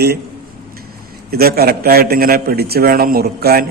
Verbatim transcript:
ഇത് കറക്റ്റായിട്ട് ഇങ്ങനെ പിടിച്ചു വേണം മുറുക്കാൻ.